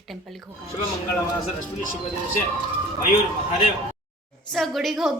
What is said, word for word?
ಟೆಂಪಲ್ಗೆ ಹೋಗೋಣ. ಶುಭ ಮಂಗಳ ಮಾಸ ರಶ್ಮಿ ಶುಭ ದಿವಸ ಮಯೂರ್ ಮಹಾದೇವ್. ಸೊ ಗುಡಿಗೆ ಹೋಗಿ